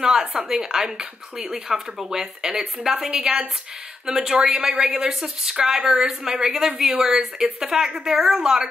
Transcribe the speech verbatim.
not something I'm completely comfortable with, and it's nothing against the majority of my regular subscribers, my regular viewers. It's the fact that there are a lot of